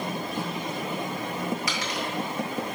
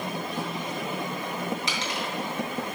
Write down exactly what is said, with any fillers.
(no speech)